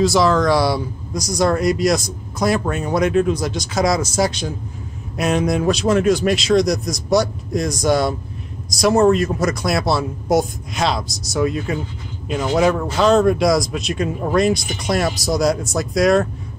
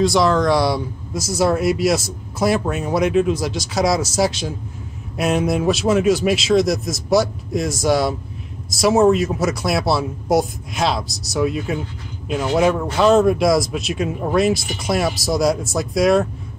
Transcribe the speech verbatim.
Use our um, this is our A B S clamp ring, and what I did was I just cut out a section, and then what you want to do is make sure that this butt is um, somewhere where you can put a clamp on both halves. So you can, you know, whatever, however it does, but you can arrange the clamp so that it's like there,